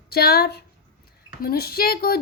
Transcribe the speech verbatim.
चार, मनुष्य को